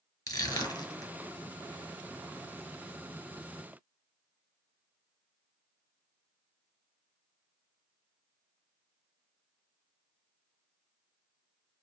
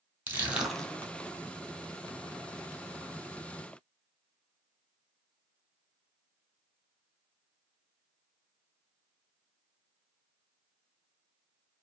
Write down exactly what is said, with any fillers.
(no speech)